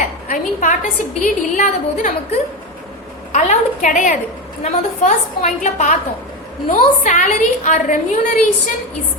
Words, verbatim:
ஐ மீன் partnership டீட் இல்லாத போது நமக்கு அலௌட் கிடையாது. நம்ம வந்து ஃபர்ஸ்ட் பாயிண்ட்ல பார்த்தோம். No salary or remuneration is